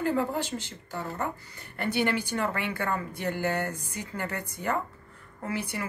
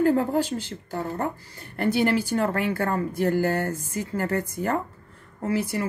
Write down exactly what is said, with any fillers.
اللي ما بغاش ماشي بالضروره. عندي هنا مئتين وأربعين غرام ديال الزيت النباتيه و200